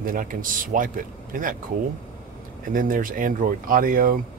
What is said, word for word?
Then I can swipe it. Isn't that cool? And then there's Android Audio.